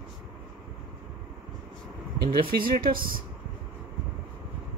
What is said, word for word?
In refrigerators,